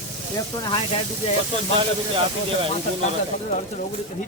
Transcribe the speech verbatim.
એકસો ને સાઠ રૂપિયા એકસો ચાલીસ રૂપિયા આપી દેવાય.